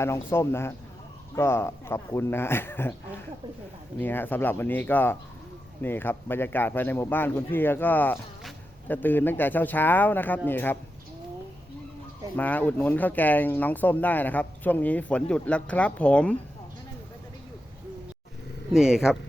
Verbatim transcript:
น้องส้มนะฮะก็ขอบคุณนะฮะนี่ฮะสำหรับวันนี้ก็นี่ครับบรรยากาศภายในหมู่บ้านคุณพี่ก็จะตื่นตั้งแต่เช้าๆนะครับนี่ครับมาอุดหนุนข้าวแกงน้องส้มได้นะครับช่วงนี้ฝนหยุดแล้วครับผมนี่ครับ